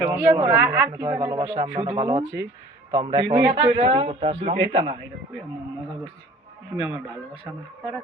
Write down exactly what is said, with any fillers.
ভালোবাসা আমরা ভালো আছি। তো আমরা এখন করতে আসলাম, এটা না এটা মজা করছি, তুমি আমার ভালোবাসা না।